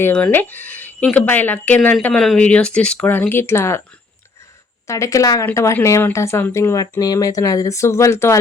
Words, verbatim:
ఏమండి. ఇంకా by luck ఏంటంటే మనం వీడియోస్ తీసుకోవడానికి ఇట్లా తడికిలాగంటే వాటిని ఏమంటారు సంథింగ్ వాటిని ఏమైతే నాకు తెలియదు సువ్వలతో